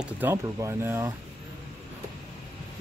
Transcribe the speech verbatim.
The dumper by now.